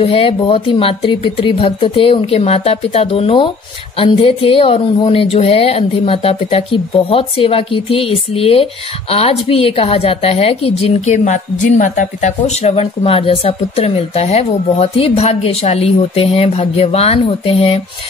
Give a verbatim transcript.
जो है बहुत ही मातृ पितृ भक्त थे। उनके माता पिता दोनों अंधे थे और उन्होंने जो है अंधे माता पिता की बहुत सेवा की थी। इसलिए आज भी ये कहा जाता है कि जिनके मा, जिन माता पिता को श्रवण कुमार जैसा पुत्र मिलता है वो बहुत ही भाग्यशाली होते हैं, भाग्यवान होते हैं।